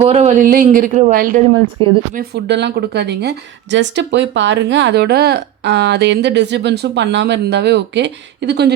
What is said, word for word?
போகிற வழியில் இங்கே இருக்கிற வைல்ட் அனிமல்ஸ்க்கு எதுக்குமே ஃபுட்டெல்லாம் கொடுக்காதீங்க. ஜஸ்ட்டு போய் பாருங்கள். அதோட அதை எந்த டிஸ்டர்பன்ஸும் பண்ணாமல் இருந்தாவே ஓகே. இது கொஞ்சம்